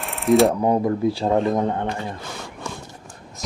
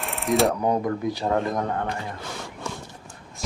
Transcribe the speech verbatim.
tidak mau berbicara dengan anaknya.